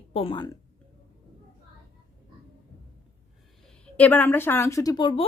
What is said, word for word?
প্রমাণ। এবার আমরা সারাংশটি পড়ব।